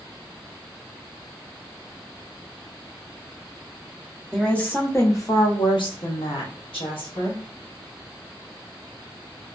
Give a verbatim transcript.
There is something far worse than that, Jasper.